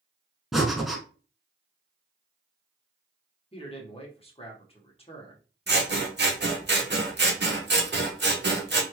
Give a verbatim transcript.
Peter didn't wait for Scrapper to return.